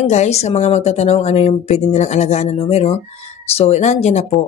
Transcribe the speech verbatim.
Guys, sa mga magtatanong ano yung pwede nilang alagaan na numero, so nandyan na po